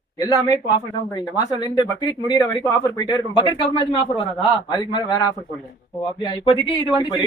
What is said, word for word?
எல்லாமே இப்போ ஆஃபர் தான். இந்த மாசம்ல இருந்து பக்ரீத் முடியற வரைக்கும் ஆஃபர் போயிட்டே இருக்கும். பக்ரீத் கப் மேட்ச் ஆஃபர் வராதா? அதுக்கு மேல வேற ஆஃபர் போடுங்க. ஓ அப்படியா? இப்போதைக்கு இது வந்து